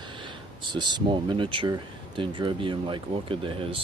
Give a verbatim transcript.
It's a small miniature Dendrobium like orchid that has